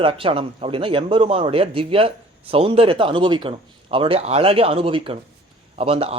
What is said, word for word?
ரக்ஷணம் அப்படின்னா எம்பெருமானுடைய திவ்ய சௌந்தரியத்தை அனுபவிக்கணும், அவருடைய அழகை அனுபவிக்கணும். அப்போ அந்த